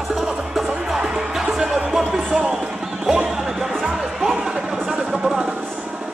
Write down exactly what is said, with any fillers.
Todos juntos ahorita, ya se lo llevó al piso. Póngale cabezales, póngale cabezales, caporales.